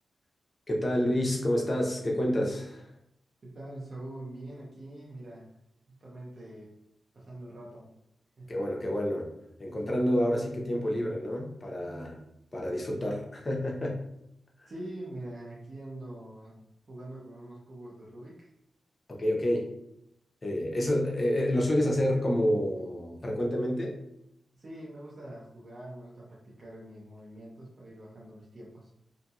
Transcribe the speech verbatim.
¿Qué tal, Luis? ¿Cómo estás? ¿Qué cuentas? ¿Qué tal, Saúl? Bien, aquí, mira, justamente pasando el rato. Qué bueno, qué bueno. Encontrando ahora sí que tiempo libre, ¿no? Para, para disfrutar. Sí, mira, aquí ando jugando con unos cubos de Rubik. Ok, ok. Eh, eso, eh, eh, ¿lo sueles hacer como frecuentemente? Sí, me gusta jugar, me gusta practicar mis movimientos para ir bajando mis tiempos.